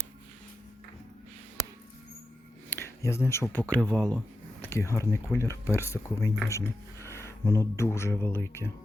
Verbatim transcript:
Я знайшов покривало. Такий гарний колір, персиковий ніжний. Воно дуже велике.